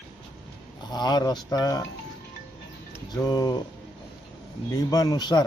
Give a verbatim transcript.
हा रस्ता जो नियमानुसार